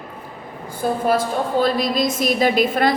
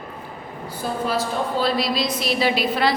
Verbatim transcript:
So first of all we will see the difference